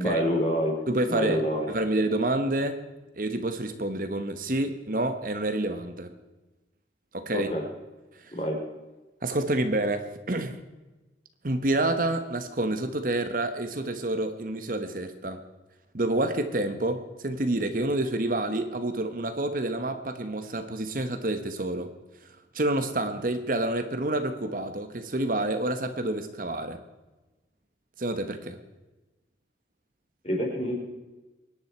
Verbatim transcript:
Vai Ok, Luca, vai. tu puoi Vai fare, puoi Luca. farmi delle domande e io ti posso rispondere con sì, no e non è rilevante. Ok? Ok, vai. Ascoltami bene. Un pirata nasconde sottoterra il suo tesoro in un'isola deserta. Dopo qualche tempo sente dire che uno dei suoi rivali ha avuto una copia della mappa che mostra la posizione esatta del tesoro. Ciononostante, il pirata non è per nulla preoccupato che il suo rivale ora sappia dove scavare. Secondo te perché? Ripetimi.